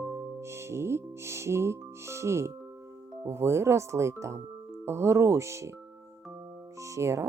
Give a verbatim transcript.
Щі, щі, щі. Виросли там груші. Ще раз.